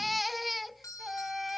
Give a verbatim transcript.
(no speech)